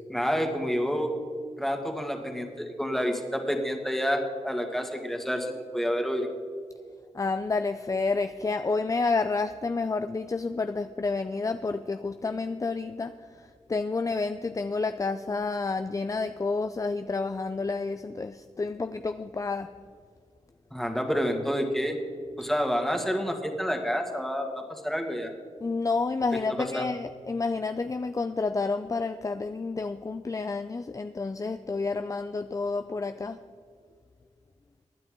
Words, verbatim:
Nada, como llevo rato con la pendiente, con la visita pendiente ya a la casa, quería saber si te podía ver hoy. Ándale, Fer, es que hoy me agarraste, mejor dicho, súper desprevenida porque justamente ahorita tengo un evento y tengo la casa llena de cosas y trabajándola y eso, entonces estoy un poquito ocupada. Anda, pero ¿evento de qué? O sea, ¿van a hacer una fiesta en la casa? ¿Va, va a pasar algo ya? No, ¿Qué está imagínate pasando? que, imagínate que me contrataron para el catering de un cumpleaños, entonces estoy armando todo por acá.